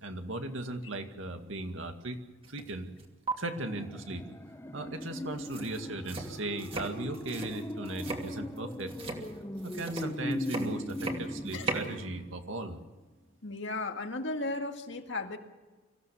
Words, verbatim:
and the body doesn't like uh, being uh, treat, threatened, threatened into sleep. Uh, it responds to reassurance, saying, I'll be okay when it tonight isn't perfect. Uh, can sometimes be most effective sleep strategy of all. Yeah, another layer of sleep habit